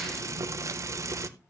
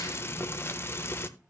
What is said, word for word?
(no speech)